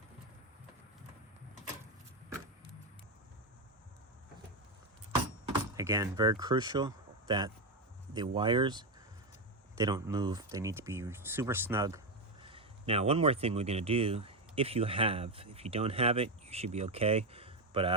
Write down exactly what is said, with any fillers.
Again, very crucial that the wires, they don't move. They need to be super snug. Now, one more thing we're going to do, if you have, if you don't have it, you should be okay. But I